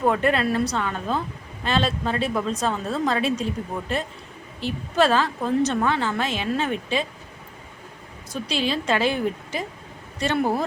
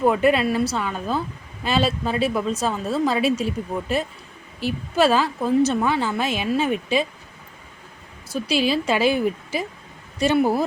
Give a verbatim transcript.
போட்டு ரெண்டு நிமிஷம் ஆனதும் மேலே மறுபடியும் பபிள்ஸாக வந்ததும் மறுபடியும் திருப்பி போட்டு இப்போ தான் கொஞ்சமாக நம்ம எண்ணெய் விட்டு சுற்றிலையும் தடவி விட்டு திரும்பவும்